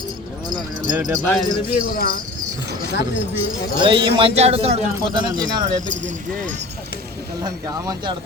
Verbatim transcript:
ఈ మంచి ఆడుతున్నాడు పొద్దున తిన్నాడు ఎత్తుకు దీనికి ఆ మంచి ఆడుతున్నాడు.